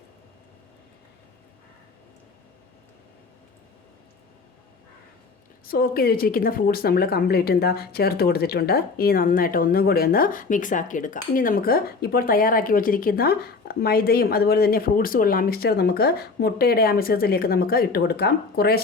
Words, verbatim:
Soak ചെയ്ത് വെച്ചിരിക്കുന്ന fruits നമ്മൾ കംപ്ലീറ്റ് എന്താ ചേർത്ത് കൊടുത്തിട്ടുണ്ട്. ഇനി നന്നായിട്ട് ഒന്നും കൂടി ഒന്ന് മിക്സ് ആക്കി എടുക്കാം. ഇനി നമുക്ക് ഇപ്പോൾ തയ്യാറാക്കി വെച്ചിരിക്കുന്ന മൈദയും അതുപോലെ തന്നെ ഫ്രൂട്ട്സും ഉള്ള ആ മിക്സ്ചർ നമുക്ക് മുട്ടയുടെ ആ മിശ്രിതത്തിലേക്ക് നമുക്ക് ഇട്ട് കൊടുക്കാം. കുറേ